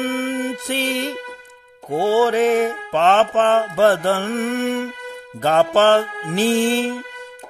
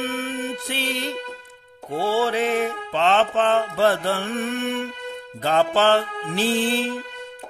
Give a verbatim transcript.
कोरे पापा बदन गापा नी